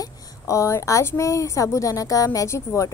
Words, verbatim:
और आज मैं साबूदाना का मैजिक वाटर